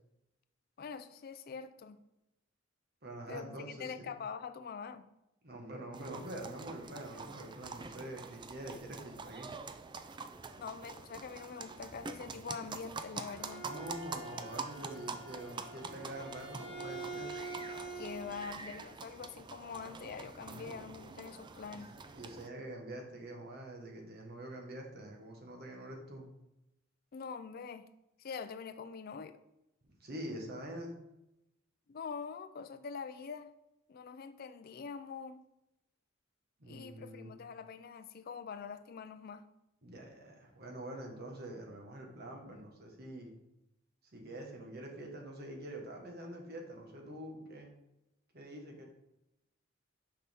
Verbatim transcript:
Bueno, eso sí es cierto. Pero nada, Pero pensé que te entonces le sí. escapabas a tu mamá. No, hombre, no, hombre, no, hombre, dame columna, vamos a columna, no sé, ¿qué quieres? ¿Quieres que pague? No, hombre, tú sabes que a mí no me gusta casi ese tipo de ambiente, la verdad. No, vale, de fiesta en gran rato, no puede ser. Que va, de verdad fue algo así como antes, ya yo cambié, ya no me gustan esos planes. Y esa ya que cambiaste, que mamá, desde que tenías novio cambiaste, ¿cómo se nota que no eres tú? No, hombre, sí, ya yo terminé con mi novio. Sí, esa vaina, No, cosas de la vida, no nos entendíamos y preferimos dejar mm, las vainas así como para no lastimarnos más. ya, ya, ya. Bueno, bueno, entonces, vemos el plan, pues no sé si, si qué, si no quieres fiesta, entonces ¿qué quieres? Yo estaba pensando en fiesta, no sé tú qué, qué dices, qué.